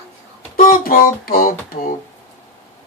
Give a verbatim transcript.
Boop, boop, boop, boop.